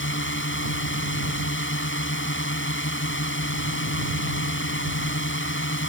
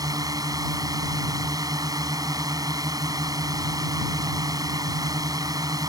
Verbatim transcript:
(no speech)